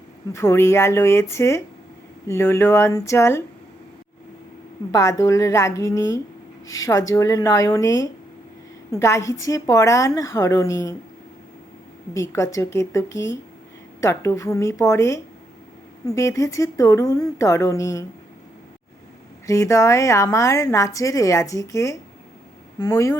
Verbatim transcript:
ভরিয়া লয়েছে লোলো অঞ্চল। বাদল রাগিনী সজল নয়নে গাহিছে পরাণ হরণী। বিকচকেতকী তটভূমি পরে বেঁধেছে তরুণ তরণী। হৃদয় আমার নাচে রে আজিকে, ময়ূর